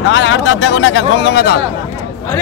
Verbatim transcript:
আর আর দাঁত দেখো না কেন ঢং ঢঙ্গা দাঁত